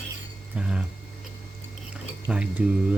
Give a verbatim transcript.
นะครับรายเดือน